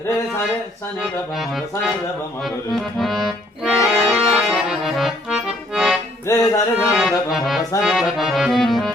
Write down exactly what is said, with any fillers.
re sa re sa ni da pa ma sa ni da pa ma re re sa re sa ni da pa ma sa ni da pa ma